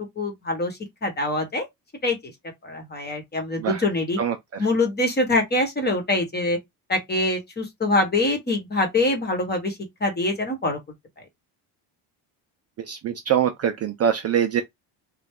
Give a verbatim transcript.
টুকু ভালো শিক্ষা দেওয়া যায় সেটাই চেষ্টা করা হয় আরকি আমাদের বাহ! দুজনেরই। চমৎকার। মূল উদ্দেশ্য থাকে আসলে ওটাই যে তাকে সুস্থভাবে, ঠিকভাবে, ভালোভাবে শিক্ষা দিয়ে যেন বড় করতে পারি। বেশ, বেশ চমৎকার কিন্তু আসলে এই যে